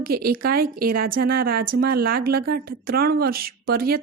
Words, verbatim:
કે એકાએક એ રાજાના રાજમાં લાગ લગાટ ત્રણ વર્ષ પર્યત